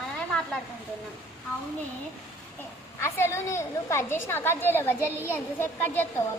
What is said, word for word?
అనే మాట్లాడుకుంటున్నా. అవునే, అసలు నువ్వు కట్ చేసినా కట్ చేయలేవా? జల్లి ఎంతసేపు కట్ చేస్తావు?